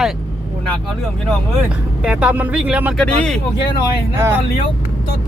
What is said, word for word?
โอ้หนักเอาเรื่องพี่น้องเอ้ยแต่ตอนมันวิ่งแล้วมันก็ดีโอเคหน่อยนะตอนเลี้ยวตอน